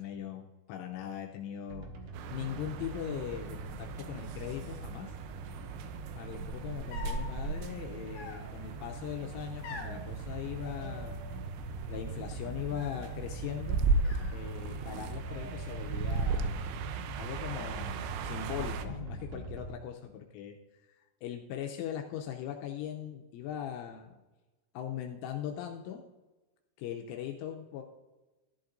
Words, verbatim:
ellos para nada he tenido ningún tipo de, de contacto con el crédito, jamás. A nosotros como contó mi madre, eh, con el paso de los años, cuando la cosa iba, la inflación iba creciendo, eh, pagar los créditos se volvía algo como simbólico, más que cualquier otra cosa, porque el precio de las cosas iba cayendo, iba aumentando tanto que el crédito